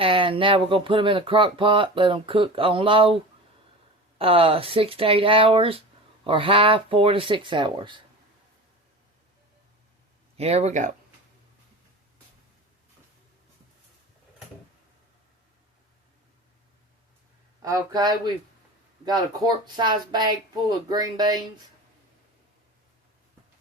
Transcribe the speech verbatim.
And now we're going to put them in a crock pot, let them cook on low, uh, six to eight hours, or high, four to six hours. Here we go. Okay, we've got a quart-sized bag full of green beans.